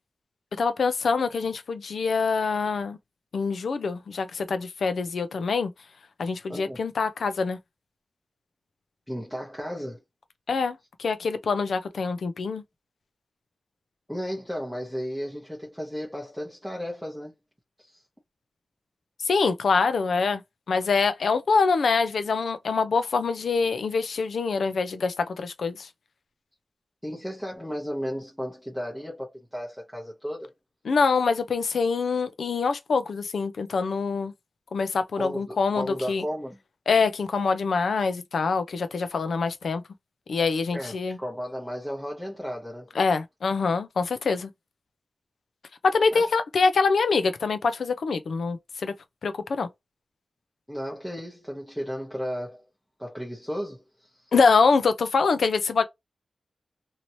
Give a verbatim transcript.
Eu tava pensando que a gente podia, em julho, já que você tá de férias e eu também, a gente podia Ah, pintar a casa, né? pintar a casa? É, que é aquele plano já que eu tenho há um tempinho. É, então, mas aí a gente vai ter que fazer bastantes tarefas, né? Sim, claro, é. Mas é, é um plano, né? Às vezes é, um, é uma boa forma de investir o dinheiro ao invés de gastar com outras coisas. Sim, você sabe mais ou menos quanto que daria pra pintar essa casa toda? Não, mas eu pensei em, em aos poucos, assim, tentando começar por algum Cômodo, cômodo cômodo a que cômodo? é, que incomode mais e tal, que eu já esteja falando há mais tempo. E aí a É, o que gente. incomoda mais é o hall de entrada, né? É, aham, com certeza. Mas também tem Mas, aquela, tem aquela minha amiga que também pode fazer comigo. Não se preocupa, não. não, que é isso, tá me tirando pra, pra preguiçoso? Não, tô, tô falando que às vezes você pode.